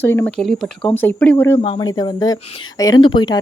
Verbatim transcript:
சொல்லி நம்ம கேள்விப்பட்டிருக்கோம். ஸோ இப்படி ஒரு மாமனிதர் வந்து இறந்து போயிட்டார்